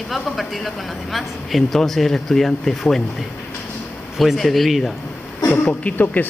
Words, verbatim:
Y puedo compartirlo con los demás. Entonces el estudiante fuente, fuente de vida. Lo poquito que